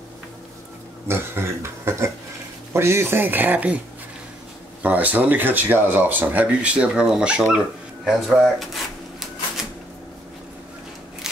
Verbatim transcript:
What do you think, Happy? Alright, so let me cut you guys off some. Happy, you can stay up here on my shoulder. Hands back.